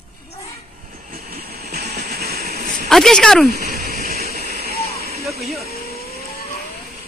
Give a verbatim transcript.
At क्या करूँ?